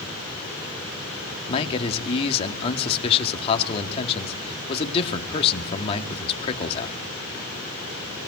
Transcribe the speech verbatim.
Mike at his ease and unsuspicious of hostile intentions was a different person from Mike with his prickles out.